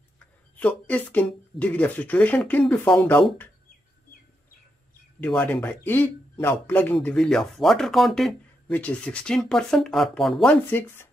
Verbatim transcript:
So its can, degree of saturation can be found out dividing by E. Now plugging the value of water content, which is sixteen percent or zero point one six.